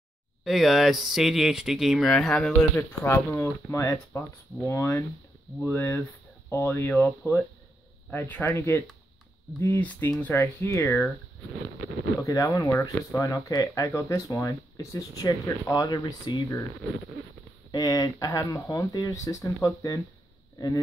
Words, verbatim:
Hey guys, it's A D H D Gamer. I'm having a little bit of problem with my Xbox One with audio output. I'm trying to get these things right here. Okay, that one works, it's fine. Okay, I got this one. It says check your audio receiver. And I have my home theater system plugged in. And